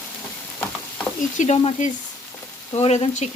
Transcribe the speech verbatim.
iki domates doğradım, çekirdek